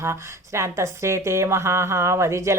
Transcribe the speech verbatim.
శ్రాంతశ్రేతే మహావరిజల